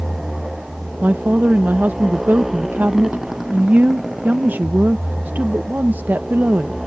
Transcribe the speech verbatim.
My father and my husband were both in the cabinet, and you, young as you were, stood but one step below it.